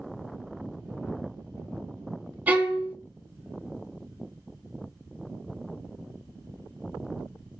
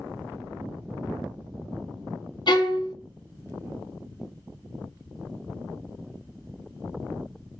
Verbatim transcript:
(no speech)